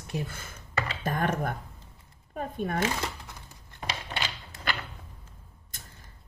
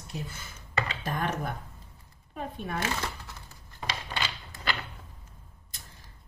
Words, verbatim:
que uf, tarda, però al final